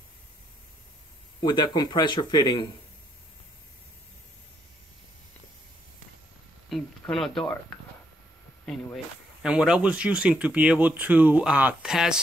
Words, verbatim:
with the compressor fitting. Kind of dark. Anyway, and what I was using to be able to uh, test